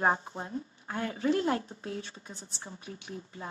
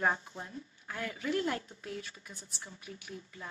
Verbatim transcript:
black one. I really like the page because it's completely black.